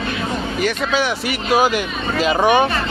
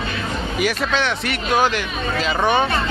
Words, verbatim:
Y ese pedacito de, de arroz